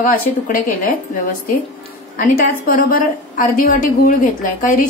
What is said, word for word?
बघा असे तुकडे केलेत व्यवस्थित आणि त्याचबरोबर अर्धी वाटी गूळ घेतलाय. कैरी